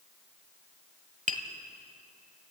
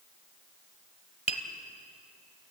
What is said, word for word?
(no speech)